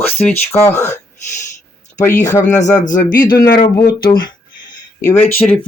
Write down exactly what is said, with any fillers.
в свічках, поїхав назад з обіду на роботу і ввечері